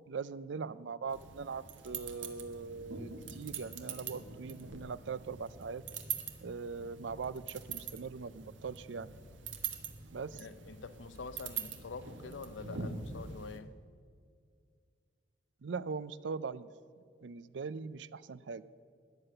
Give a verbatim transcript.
لازم نلعب مع بعض، نلعب كتير يعني، نلعب وقت طويل، ممكن نلعب ثلاث واربع ساعات مع بعض بشكل مستمر ما بنبطلش يعني. بس يعني انت في مستوى مثلا احتراف وكده ولا لا مستوى هواية؟ لا هو مستوى ضعيف بالنسبة لي، مش أحسن حاجة.